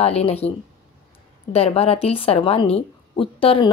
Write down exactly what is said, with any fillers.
आले नाही. दरबारातील सर्वांनी उत्तर न